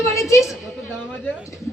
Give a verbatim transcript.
বলেছিস?